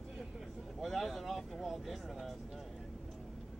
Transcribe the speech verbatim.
Boy, that was an off-the-wall dinner last night.